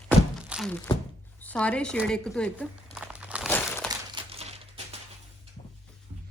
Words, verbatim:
ਸਾਰੇ ਸ਼ੇਡ ਇੱਕ ਤੋਂ ਇੱਕ